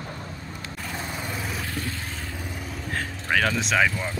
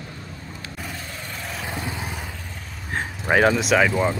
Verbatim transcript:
Right on the sidewalk.